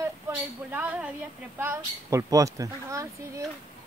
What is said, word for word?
Por el volado había trepado. ¿Por el poste? Ajá, sí, Dios.